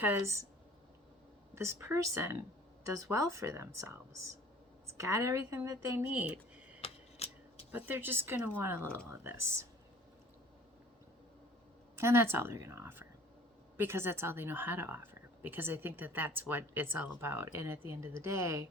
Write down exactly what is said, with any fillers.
because this person does well for themselves. It's got everything that they need, but they're just going to want a little of this. And that's all they're going to offer, because that's all they know how to offer, because they think that that's what it's all about. And at the end of the day,